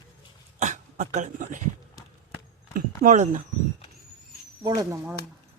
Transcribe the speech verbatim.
മക്കളെന്നോളെ മോളെന്ന മോളെന്ന മോളെന്ന